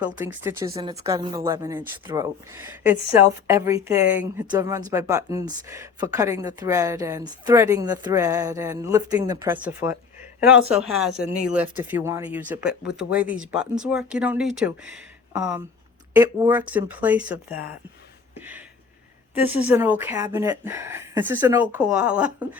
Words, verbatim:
quilting stitches, and it's got an eleven inch throat. It's self everything. It runs by buttons for cutting the thread and threading the thread and lifting the presser foot. It also has a knee lift if you want to use it, but with the way these buttons work, you don't need to. Um, it works in place of that. This is an old cabinet. This is an old koala.